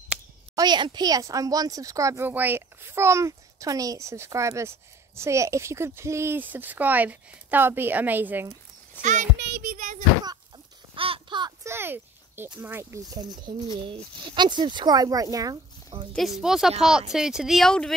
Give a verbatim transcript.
Oh yeah, and P S I'm one subscriber away from twenty subscribers. So yeah, if you could please subscribe, that would be amazing. So, yeah. And maybe there's a part, uh, part two. It might be continued. And subscribe right now. This was a part two to the old video.